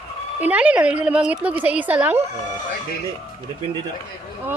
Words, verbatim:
Inali na rin sila mga itlog isa-isa lang? Oo, dili. Depende dito.